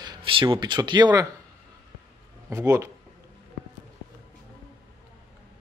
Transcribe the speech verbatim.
Всего пятьсот евро в год.